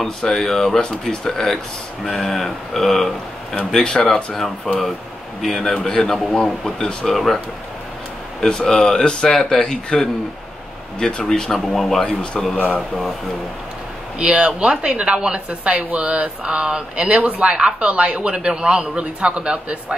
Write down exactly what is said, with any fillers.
I want to say uh, rest in peace to X, man, uh, and big shout out to him for being able to hit number one with this uh, record. It's uh, it's sad that he couldn't get to reach number one while he was still alive, though. I feel like. Yeah, one thing that I wanted to say was, um, and it was like I felt like it would have been wrong to really talk about this like.